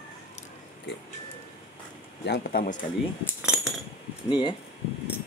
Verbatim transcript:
Oke. Yang pertama sekali, ini ya.